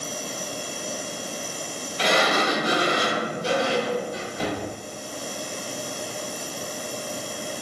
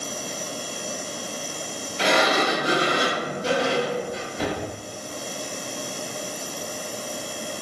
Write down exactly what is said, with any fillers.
(no speech)